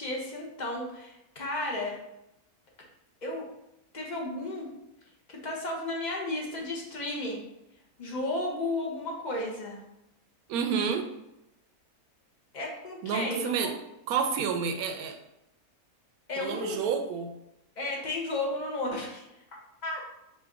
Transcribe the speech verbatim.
esse então, cara, eu teve algum que tá salvo na minha lista de streaming, jogo, alguma coisa. Uhum. É com Não, quem? filme, qual filme? É, é, É o nome do um, jogo? é, tem jogo no nome.